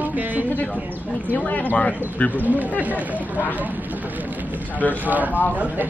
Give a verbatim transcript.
Oké. Okay. Niet heel erg. Maar puber. Dus uh,